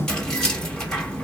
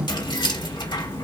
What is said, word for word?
(no speech)